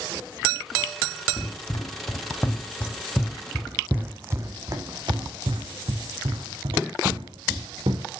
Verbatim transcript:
(no speech)